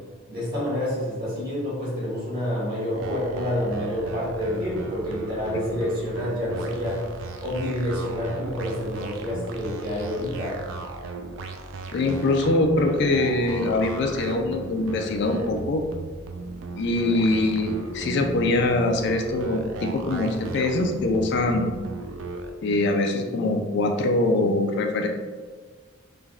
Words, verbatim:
De esta manera, si se está siguiendo, pues tenemos una mayor cobertura la mayor parte del tiempo, porque literal es direccional, ya no sería omnidireccional como con las tecnologías que, que hay ahorita. Incluso creo que había investigado, investigado un poco y sí se podía hacer esto tipo como los G P S que usan eh, a veces como cuatro referencias.